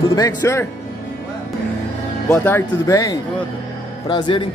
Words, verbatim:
Tudo bem com o senhor? Boa tarde, tudo bem? Tudo. Prazer em